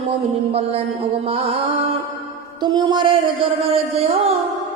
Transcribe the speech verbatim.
মুমিনিন বললেন, ওগো মা, তুমি উমরের দরবারে যেও,